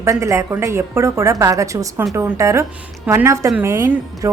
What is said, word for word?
ఇబ్బంది లేకుండా ఎప్పుడూ కూడా బాగా చూసుకుంటూ ఉంటారు. One of the main